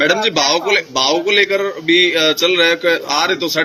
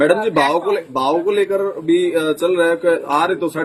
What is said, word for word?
madam जी भाव को भाव को लेकर भी चल रहा है, आ रहे तो